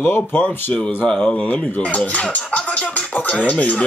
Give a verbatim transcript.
Lil Pump shit was hot. Hold on, let me go back. Yeah, that nigga did.